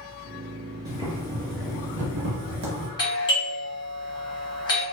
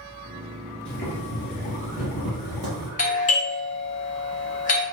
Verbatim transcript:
(no speech)